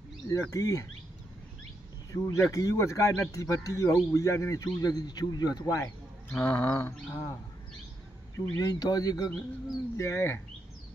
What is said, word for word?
aqui सूरज की युगत काय नत्ती फट्टी की भाऊ भैया ने सूरज की सूरज हत काय हां हां हां सूरज नहीं तो जी ये